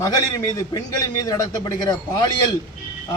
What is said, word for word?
மகளிர் மீது பெண்களின் மீது நடத்தப்படுகிற பாலியல்